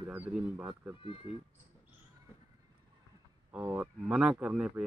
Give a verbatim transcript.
बिरादरी में बात करती थी और मना करने पे